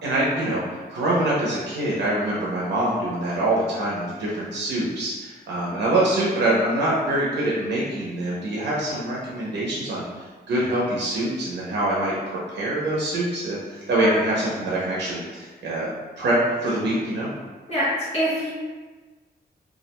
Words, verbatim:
And I you know, growing up as a kid, I remember my mom doing that all the time with different soups. Um, and I love soup, but I, I'm not very good at making them. Do you have some recommendations on good, healthy soups and then how I might prepare those soups? Uh, that way I can have something that I can actually uh, prep for the week, you know?